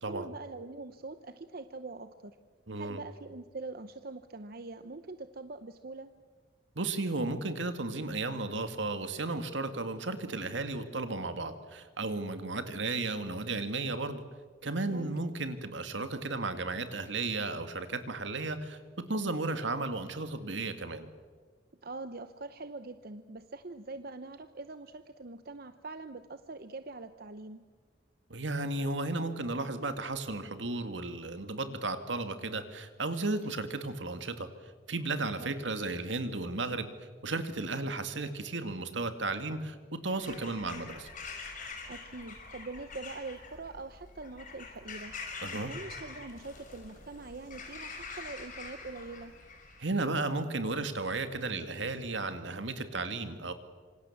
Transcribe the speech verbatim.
هُم طبعًا. بقى لو ليهم صوت أكيد هيتابعوا أكتر. هل بقى إمم. في أمثلة لأنشطة مجتمعية ممكن تتطبّق بسهولة؟ بُصّي، هو ممكن كده تنظيم أيام نضافة وصيانة مشتركة بمشاركة الأهالي والطلبة مع بعض، أو مجموعات قراية ونوادي علمية برضه. كمان ممكن. ممكن تبقى الشراكة كده مع جمعيات أهلية أو شركات محلية بتنظم ورش عمل وأنشطة تطبيقية كمان. آه، دي أفكار حلوة جدًا، بس إحنا إزاي بقى نعرف إذا مشاركة المجتمع فعلًا بتأثّر إيجابي على التعليم؟ يعني هو هنا ممكن نلاحظ بقى تحسن الحضور والانضباط بتاع الطلبة كده، أو زيادة مشاركتهم في الأنشطة. في بلاد على فكرة زي الهند والمغرب مشاركة الأهل حسنت كتير من مستوى التعليم والتواصل كمان مع المدرسة. أكيد. طب بالنسبة بقى للقرى أو حتى المناطق الفقيرة، إزاي أها. نشجع مشاركة المجتمع يعني فيها حتى لو الإمكانيات قليلة؟ هنا بقى ممكن ورش توعية كده للأهالي عن أهمية التعليم، أو